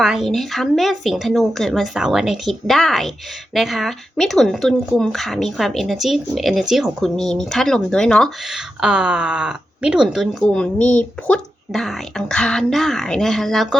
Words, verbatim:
ไปนะคะเมษสิงห์ธนูเกิดวันเสาร์วันอาทิตย์ได้นะคะมิถุนตุลกุมค่ะมีความ energy energy ของคุณมีมีธาตุลมด้วยเนาะมิถุนตุลกุมมีพุธได้อังคารได้นะคะแล้วก็